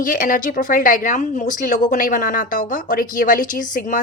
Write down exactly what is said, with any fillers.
ये energy profile diagram mostly लोगों को नहीं बनाना आता होगा, और एक ये वाली चीज़ सिग्मा